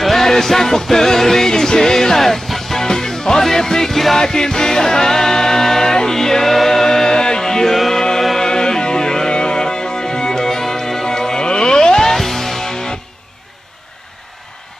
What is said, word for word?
Erősen fog törvény és élet, azért még királyként élhet. Jöjj, jöjj, jöjj, jöjj.